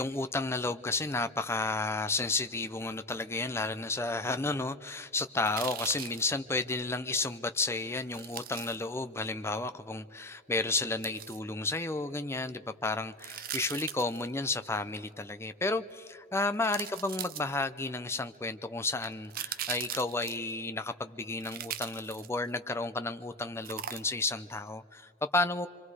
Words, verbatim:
Yung utang na loob kasi napakasensitibong ano talaga 'yan lalo na sa ano 'no, sa tao kasi minsan puwede nilang isumbat sa'yo 'yan, yung utang na loob. Halimbawa kung meron sila naitulong sa'yo ganyan, 'di ba, parang usually common 'yan sa family talaga, eh. Pero, ah, maaari ka bang magbahagi ng isang kuwento kung saan ay ikaw ay nakapagbigay ng utang na loob or nagkaroon ka ng utang na loob dun sa isang tao? Papaano mo